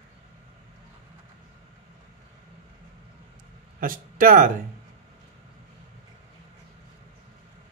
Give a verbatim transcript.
star